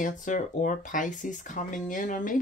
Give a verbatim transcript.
Cancer or Pisces coming in, or maybe